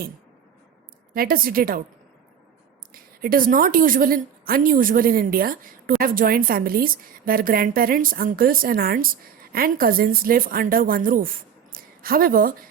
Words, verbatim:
Let us read it out. It is not usual in, unusual in India to have joint families where grandparents, uncles and aunts and cousins live under one roof. However,